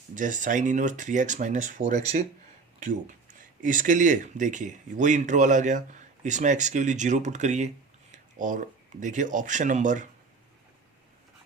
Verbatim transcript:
जैसे sine inverse three x minus four x cube. इसके लिए देखिए वही इंटरवल आ गया, इसमें एक्स के वैल्यू जीरो पुट करिए और देखिए ऑप्शन नंबर